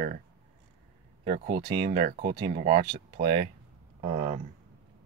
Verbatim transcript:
They're, they're a cool team. They're a cool team to watch play. Um,